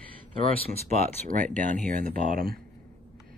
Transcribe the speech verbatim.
There are some spots right down here in the bottom.